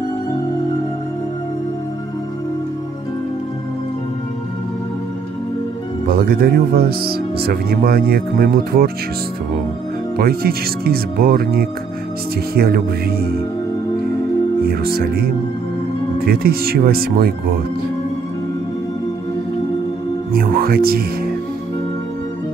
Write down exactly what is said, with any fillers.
Благодарю вас за внимание к моему творчеству. Поэтический сборник «Стихи о любви». Иерусалим, две тысячи восьмой год. Не уходи.